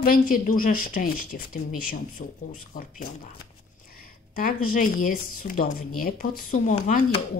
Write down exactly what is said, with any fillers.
będzie duże szczęście w tym miesiącu u Skorpiona. Także jest cudownie. Podsumowanie